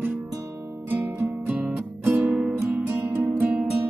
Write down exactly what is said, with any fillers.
(no speech)